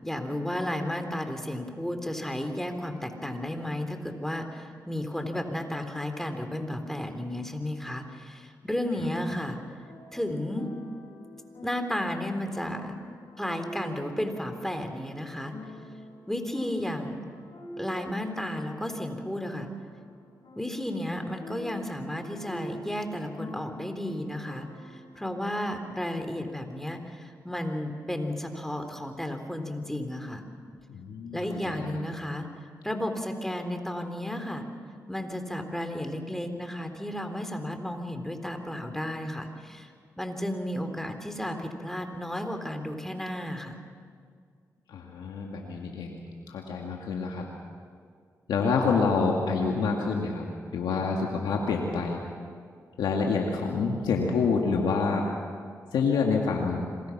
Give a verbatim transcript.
อยากรู้ว่าลายม่านตาหรือเสียงพูดจะใช้แยกความแตกต่างได้ไหมถ้าเกิดว่ามีคนที่แบบหน้าตาคล้ายกันหรือเป็นฝาแฝดอย่างเงี้ยใช่ไหมคะเรื่องเนี้ยค่ะถึงหน้าตาเนี่ยมันจะคล้ายกันหรือว่าเป็นฝาแฝดอย่างเงี้ยนะคะวิธีอย่างลายม่านตาแล้วก็เสียงพูดอะค่ะวิธีเนี้ยมันก็ยังสามารถที่จะแยกแต่ละคนออกได้ดีนะคะเพราะว่ารายละเอียดแบบเนี้ยมันเป็นเฉพาะของแต่ละคนจริงๆอะค่ะ อืแล้วอีกอย่างหนึ่งนะคะระบบสแกนในตอนนี้ค่ะมันจะจับรายละเอียดเล็กๆนะคะที่เราไม่สามารถมองเห็นด้วยตาเปล่าได้ค่ะมันจึงมีโอกาสที่จะผิดพลาดน้อยกว่าการดูแค่หน้าค่ะ อาแบบนี้นี่เองเข้าใจมากขึ้นแล้วครับแล้วถ้าคนเราอายุมากขึ้นเนี่ยครับหรือว่าสุขภาพเปลี่ยนไปรายละเอียดของเสียงพูดหรือว่าเส้นเลือดในฝ่ามือ